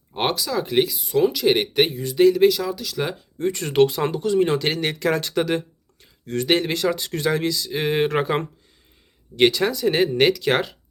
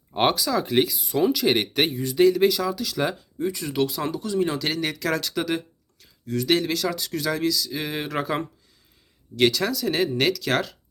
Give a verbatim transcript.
Aksakilik son çeyrekte yüzde elli beş artışla üç yüz doksan dokuz milyon T L net kar açıkladı. yüzde elli beş artış güzel bir e, rakam. Geçen sene net kar